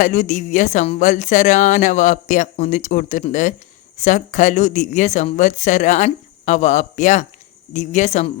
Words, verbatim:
ഖലു ദിവ്യ സംവത്സരാൻ അവാപ്യ ഒന്ന് കൊടുത്തിട്ടുണ്ട്. സ ഖലു ദിവ്യ സംവത്സരാൻ അവാപ്യ ദിവ്യ സം